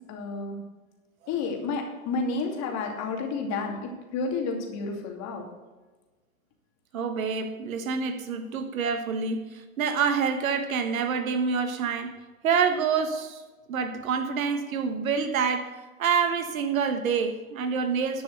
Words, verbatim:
Uh, hey, my my nails have al- already done. It really looks beautiful. Wow. Oh, babe, listen it too carefully. The a haircut can never dim your shine. Here goes, but the confidence you build that every single day, and your nails